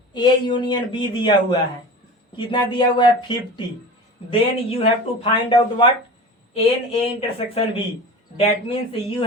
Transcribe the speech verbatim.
A union B दिया हुआ है, कितना दिया हुआ है fifty, then you have to find out what N A intersection B, that means you